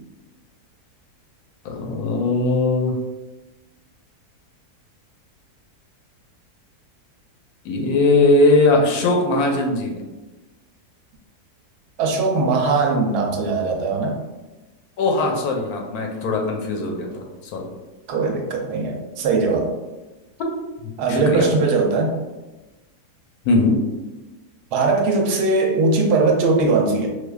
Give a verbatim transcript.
अ, ये अशोक महाजन जी ने। अशोक महान नाम से जाना जाता है उन्हें। ओ हाँ सॉरी, हाँ मैं थोड़ा कंफ्यूज हो गया था, सॉरी। कोई दिक्कत नहीं है, सही जवाब। अगले शुक्रिया। प्रश्न पे चलता है। हम्म। भारत की सबसे ऊंची पर्वत चोटी कौन सी है?